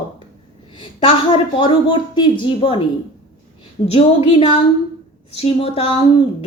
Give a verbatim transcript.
তাহার পরবর্তী জীবনে যোগিনাং শ্রীমতাং